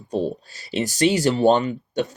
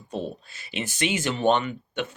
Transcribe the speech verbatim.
four. In Season one, the